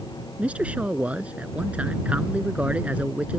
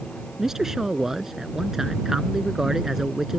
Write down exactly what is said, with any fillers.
Mister Shaw was, at one time, commonly regarded as a witty